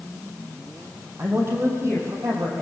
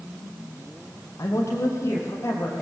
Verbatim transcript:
I want to live here forever